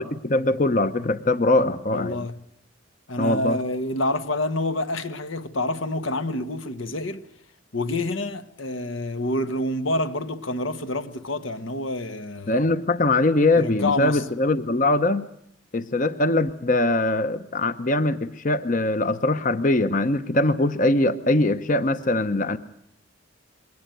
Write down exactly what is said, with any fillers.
الكتاب ده كله على فكرة كتاب رائع رائع يعني. والله اه انا والله. اللي اعرفه بعدها ان هو بقى اخر حاجه كنت اعرفها ان هو كان عامل لجوء في الجزائر وجه هنا، آه، ومبارك برضو كان رافض رفض قاطع ان هو آه، لأنه اتحكم عليه غيابي يرجعه بسبب مصر. الكتاب اللي طلعه ده. السادات قال لك ده ع- بيعمل إفشاء ل- لأسرار حربية، مع إن الكتاب ما فيهوش أي أي إفشاء مثلا